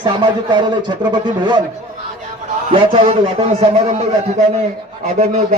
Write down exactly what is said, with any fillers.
सामाजिक कार्यालय छत्रपती भुवन याचा उद्घाटन समारंभ या ठिकाणी आदरणीय